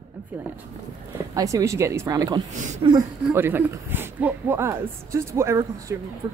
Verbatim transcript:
I'm feeling it. I say we should get these for Amicon. What do you think? What, what as? Just whatever costume.